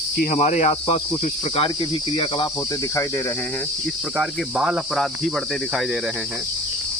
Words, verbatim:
कि हमारे आसपास कुछ इस प्रकार के भी क्रियाकलाप होते दिखाई दे रहे हैं। इस प्रकार के बाल अपराध भी बढ़ते दिखाई दे रहे हैं